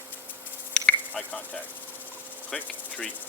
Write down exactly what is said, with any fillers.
Eye contact. Click, treat.